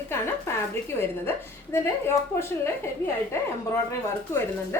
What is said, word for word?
ാണ് ഫാബ്രിക് വരുന്നത്. ഇതിൻ്റെ യോക്ക് പോർഷനിൽ ഹെവി ആയിട്ട് എംബ്രോയ്ഡറി വർക്ക് വരുന്നുണ്ട്.